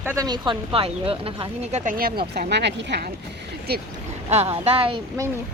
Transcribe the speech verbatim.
ก็จะมีคนปล่อยเยอะนะคะที่นี่ก็จะเงียบสงบสามารถอธิษฐานจิตได้ไม่มี